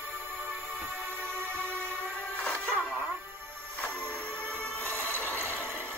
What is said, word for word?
(no speech)